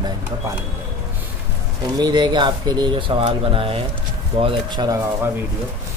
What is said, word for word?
का पालन करें। उम्मीद है कि आपके लिए जो सवाल बनाए हैं बहुत अच्छा लगा होगा वीडियो।